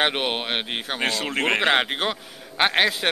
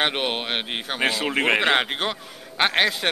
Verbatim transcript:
grado eh, diciamo, burocratico a essere